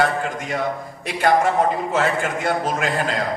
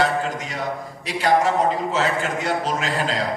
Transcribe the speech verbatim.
Add कर दिया, एक कैमरा मॉड्यूल को ऐड कर दिया और बोल रहे हैं नया।